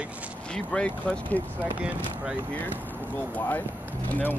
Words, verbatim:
E-brake, clutch kick second, right here, we'll go wide, and then